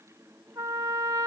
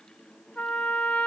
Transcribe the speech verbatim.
(no speech)